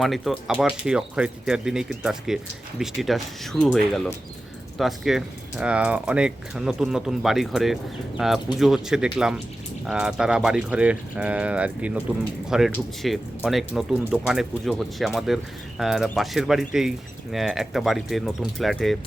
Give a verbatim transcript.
মানিত আবার সেই অক্ষয় তৃতীয়ার দিনেই কিন্তু আজকে বৃষ্টিটা শুরু হয়ে গেল। তো আজকে অনেক নতুন নতুন বাড়ি ঘরে পুজো হচ্ছে দেখলাম, তারা বাড়ি ঘরে আর কি নতুন ঘরে ঢুকছে, অনেক নতুন দোকানে পুজো হচ্ছে। আমাদের পাশের বাড়িতেই একটা বাড়িতে নতুন ফ্ল্যাটে